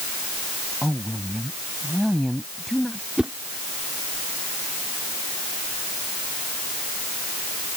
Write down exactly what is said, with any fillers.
Oh, William, William, do not...